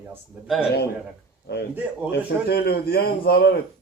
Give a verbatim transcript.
aslında bir evet. koyarak. Evet. Bir de orada F T L şöyle ödeyen zarar et.